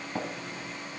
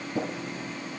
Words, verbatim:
(no speech)